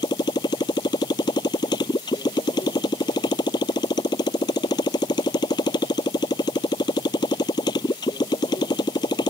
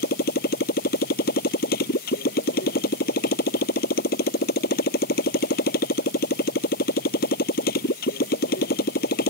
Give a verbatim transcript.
(no speech)